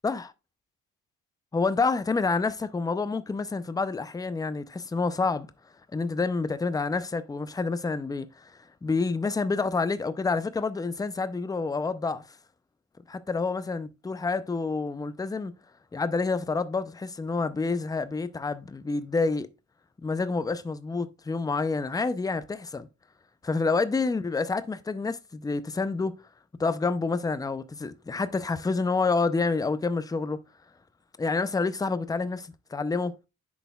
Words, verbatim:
صح. هو انت اه تعتمد على نفسك، والموضوع ممكن مثلا في بعض الاحيان يعني تحس ان هو صعب، ان انت دايما بتعتمد على نفسك ومفيش حد مثلا بي, بي مثلا بيضغط عليك او كده. على فكره برضو الانسان ساعات بيجيله اوقات ضعف، حتى لو هو مثلا طول حياته ملتزم، يعدي عليه كده فترات برضو تحس ان هو بيزهق، بيتعب، بيتضايق، مزاجه ما بيبقاش مظبوط في يوم معين، عادي يعني بتحصل. ففي الاوقات دي بيبقى ساعات محتاج ناس ت- تسانده وتقف جنبه مثلا، او تس... حتى تحفزه ان هو يقعد يعمل او يكمل شغله. يعني مثلا لو ليك صاحبك بيتعلم نفس اللي بتتعلمه،